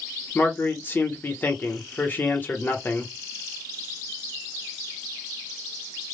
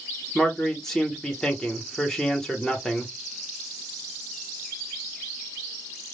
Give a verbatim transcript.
Marguerite seemed to be thinking, for she answered nothing.